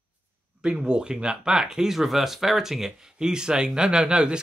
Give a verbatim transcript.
been walking that back. He's reverse ferreting it. He's saying, no, no, no, this